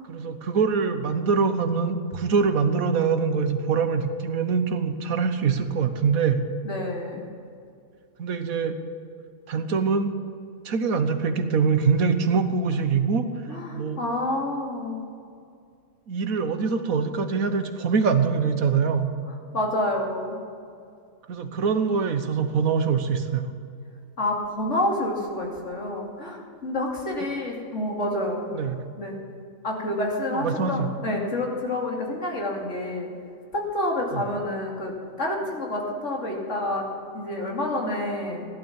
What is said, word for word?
그래서 그거를 만들어가면 구조를 만들어 나가는 거에서 보람을 느끼면은 좀 잘할 수 있을 것 같은데. 네. 근데 이제 단점은 체계가 안 잡혀있기 때문에 굉장히 주먹구구식이고 뭐 아. 일을 어디서부터 어디까지 해야 될지 범위가 안 정해져 있잖아요. 맞아요. 그래서 그런 거에 있어서 번아웃이 올 수 있어요. 아, 번아웃이 올 수가 있어요. 근데 확실히 어 맞아요. 네. 네. 아, 그 어, 말씀하셨던 말씀하세요. 네, 들어 들어보니까 생각이 나는 게 스타트업에 네. 가면은 그 다른 친구가 스타트업에 있다가 이제 얼마 전에